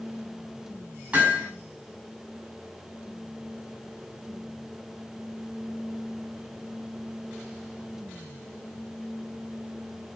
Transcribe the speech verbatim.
(no speech)